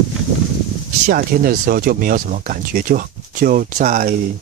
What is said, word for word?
夏天的时候就没有什么感觉，就就在